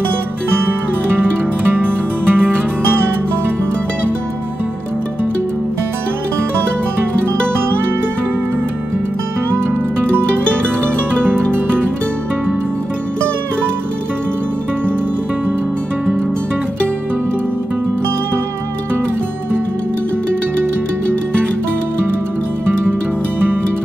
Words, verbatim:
(no speech)